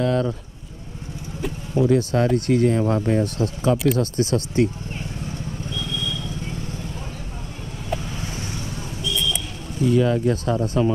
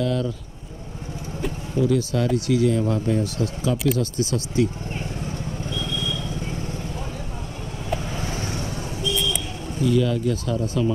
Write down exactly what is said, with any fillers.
यार, और ये सारी चीज़ें हैं वहाँ पे काफ़ी सस्ती सस्ती। ये आ गया सारा सामान।